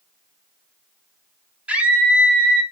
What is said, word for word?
(no speech)